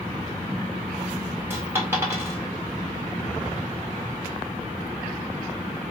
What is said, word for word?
(no speech)